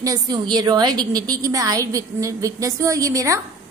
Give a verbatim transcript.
weakness हूँ, ये royal dignity की मैं आई वीकनेस हूँ और ये मेरा